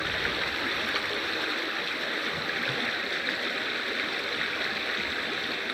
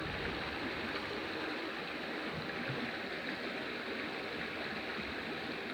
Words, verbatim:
(no speech)